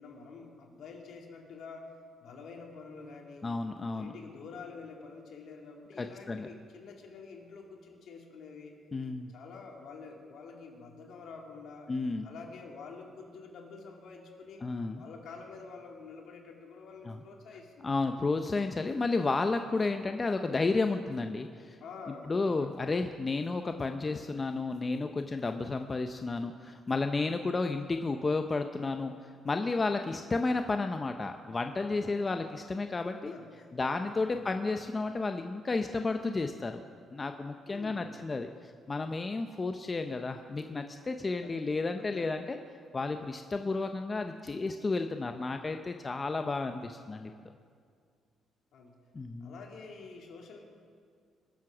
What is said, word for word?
మనం అబ్బాయిలు చేసినట్టుగా బలమైన పనులు గాని, అవును. అవును. బయటికి దూరాలు వెళ్ళే పనులు చేయలేరు కాబట్టి, ఖచ్చితంగా. ఇలాంటివి చిన్న చిన్నవి ఇంట్లో కూర్చొని చేసుకునేవి హ్మ్. చాలా వాళ్ళ వాళ్ళకి బద్ధకం రాకుండా, హ్మ్. అలాగే వాళ్ళు కొద్దిగా డబ్బులు సంపాదించుకొని, ఆ! వాళ్ళ కాళ్ళ మీద వాళ్ళు నిలబడేటట్టు కూడా వాళ్ళని ఆ! ప్రోత్సహిస్తుంది. అవును. ప్రోత్సహించాలి. మళ్ళీ వాళ్ళకి కూడా ఏంటంటే అదొక ధైర్యం ఉంటుందండి. ఆ! ఇప్పుడు అరే! నేను ఒక పని చేస్తున్నాను. నేను కొంచెం డబ్బు సంపాదిస్తున్నాను. మళ్ళా నేను కూడా ఇంటికి ఉపయోగపడుతున్నాను. మళ్ళీ వాళ్ళకి ఇష్టమైన పనన్నమాట. వంటలు చేసేది వాళ్ళకి ఇష్టమే కాబట్టి, దానితోటే పని చేస్తున్నామంటే వాళ్ళు ఇంకా ఇష్టపడుతూ చేస్తారు. నాకు ముఖ్యంగా హ్మ్. నచ్చిందది. మనం ఏం ఫోర్స్ చేయం గదా! మీకు నచ్చితే చేయండి. అంతే. లేదంటే అంతే. లేదంటే వాళ్ళిప్పుడు ఇష్టపూర్వకంగా అది చేస్తూ వెళ్తున్నారు. నాకైతే చాలా బాగా అనిపిస్తుందండి ఇప్పుడు. అంతే. హ్మ్. అలాగే ఈ సోషల్